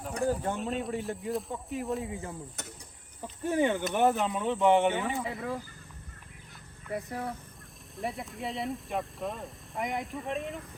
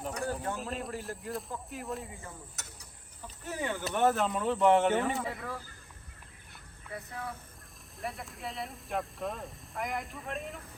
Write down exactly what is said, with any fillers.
ਜਾਮਣੀ ਬੜੀ ਲੱਗੀ ਉਹ ਪੱਕੀ ਵਾਲੀ ਵੀ ਜਾਮਣ ਪੱਕੇ ਨਹੀਂ ਕਰਦਾ ਜਾਮਣ ਉਹ ਬਾਗ ਵਾਲੀ ਨਾ ਬ్రో कैसे हो ले चक दिया जान चक आए आई तू खड़ी है